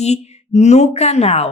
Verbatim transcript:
aqui no canal.